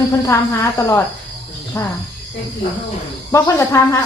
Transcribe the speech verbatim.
เพิ่นถามหาตลอดค่ะบ่เพิ่นก็ถามหา